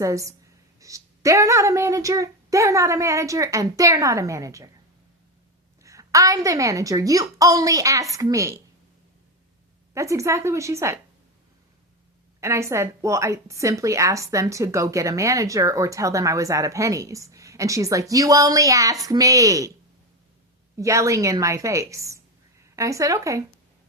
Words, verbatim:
says, they're not a manager, they're not a manager, and they're not a manager. I'm the manager. You only ask me. That's exactly what she said. And I said, well, I simply asked them to go get a manager or tell them I was out of pennies. And she's like, you only ask me. Yelling in my face. And I said, okay,